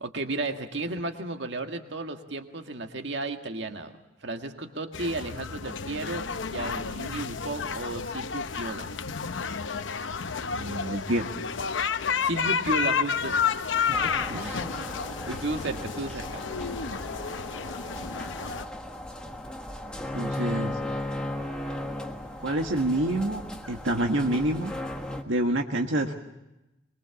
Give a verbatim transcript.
Ok, mira ese. ¿Quién es el máximo goleador de todos los tiempos en la Serie A italiana? ¿Francesco Totti, Alejandro Del Piero, Gianluigi Buffon o Silvio Piola? Entiendo. Silvio Piola, justo. Estuvo cerca, estuvo cerca. Entonces, ¿cuál es el mínimo, el tamaño mínimo de una cancha de fútbol?